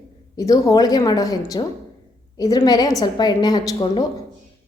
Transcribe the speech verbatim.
ಇದು ಹೋಳಿಗೆ ಮಾಡೋ ಹೆಂಚು. ಇದ್ರ ಮೇಲೆ ಒಂದು ಸ್ವಲ್ಪ ಎಣ್ಣೆ ಹಚ್ಕೊಂಡು